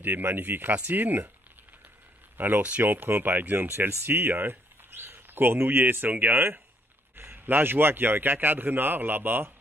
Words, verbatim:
Des magnifiques racines. Alors si on prend par exemple celle-ci, hein, cornouiller sanguin. Là je vois qu'il y a un caca de renard là-bas.